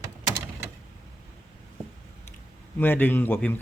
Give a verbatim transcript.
เมื่อดึงหัวพิมพ์